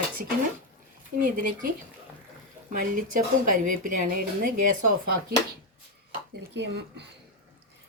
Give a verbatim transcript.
വെച്ചിരിക്കുന്നത്. ഇനി ഇതിലേക്ക് മല്ലിച്ചപ്പും കരിവേപ്പിലയാണ് ഇടുന്നത്. ഗ്യാസ് ഓഫാക്കി ഇതിലേക്ക്